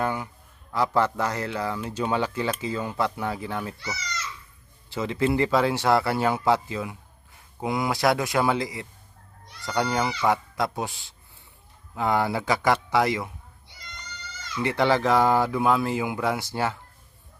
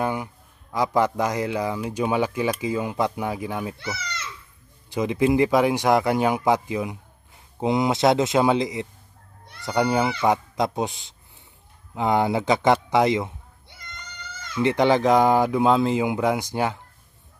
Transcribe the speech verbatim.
ng apat dahil uh, medyo malaki-laki yung pot na ginamit ko. So depende pa rin sa kanyang pot yun. Kung masyado siya maliit sa kanyang pot tapos uh, nagka-cut tayo, hindi talaga dumami yung branch niya.